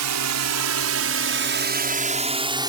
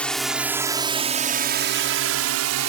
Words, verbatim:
(no speech)